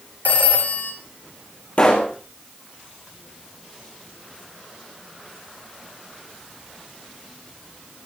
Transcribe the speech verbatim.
(no speech)